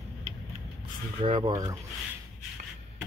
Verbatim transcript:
grab our